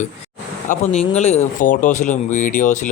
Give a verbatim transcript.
അപ്പോൾ നിങ്ങൾ ഫോട്ടോസിലും വീഡിയോസിലും